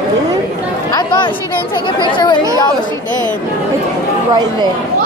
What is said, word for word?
I thought she didn't take a picture with me, y'all, but she did. It's right there.